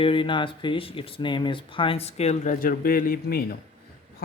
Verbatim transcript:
Very nice fish. Its name is fine scale razor belly minnow.